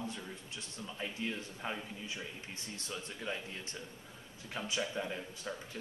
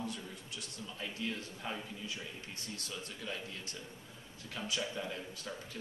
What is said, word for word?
or just some ideas of how you can use your A P C. So it's a good idea to, to come check that out and start participating.